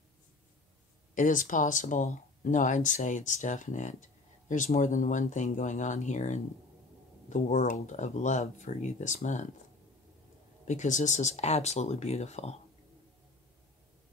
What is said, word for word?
It is possible. No, I'd say it's definite. There's more than one thing going on here in the world of love for you this month. Because this is absolutely beautiful.